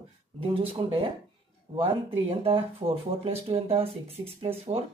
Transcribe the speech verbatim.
దీన్ని చూసుకుంటే one three ఎంత ఫోర్ ఫోర్ ప్లస్ టూ ఎంత సిక్స్ సిక్స్ ప్లస్ ఫోర్